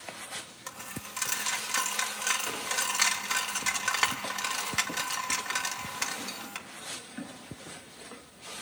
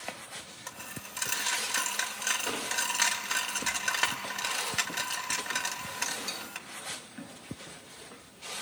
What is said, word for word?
(no speech)